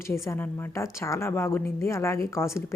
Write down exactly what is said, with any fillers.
చేశాను అనమాట. చాలా బాగుండింది. అలాగే కాసులు